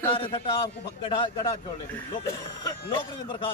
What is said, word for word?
सारे सटा आपको गड़ा गड़ा छोड़ लेंगे नौकरी नौकरी में बर्खास्त